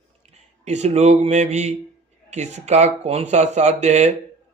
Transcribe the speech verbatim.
इस लोक में भी किसका कौन सा साध्य है।